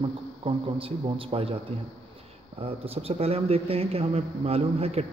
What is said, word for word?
कौन कौन सी बॉन्ड्स पाई जाती हैं। तो सबसे पहले हम देखते हैं कि हमें मालूम है कि